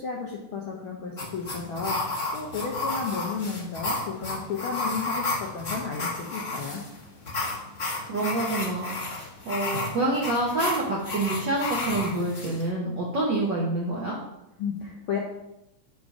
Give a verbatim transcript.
취하고 싶어서 그런 걸 수도 있어서 꼭 오랫동안 머무르면서 그거가 교감을 좀 하고 싶었던 건 아닐 수도 있어요. 그런 거는 어, 고양이가 사람과 같이 취하는 것처럼 보일 때는 어떤 이유가 있는 거야? 음, 고양